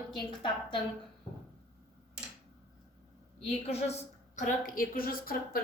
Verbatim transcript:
Өткен кітаптың екі жүз қырық екі жүз қырық бір